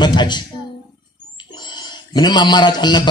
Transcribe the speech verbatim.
መታች ምንም አማራጭ አልነበረ